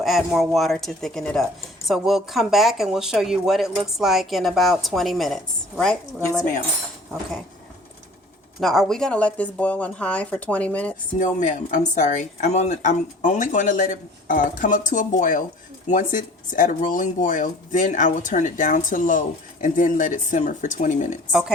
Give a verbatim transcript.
Add more water to thicken it up. So we'll come back and we'll show you what it looks like in about twenty minutes, right? Yes, ma'am. Okay. Now, are we going to let this boil on high for twenty minutes? No, ma'am. I'm sorry. I'm only, I'm only going to let it uh, come up to a boil. Once it's at a rolling boil, then I will turn it down to low and then let it simmer for twenty minutes. Okay.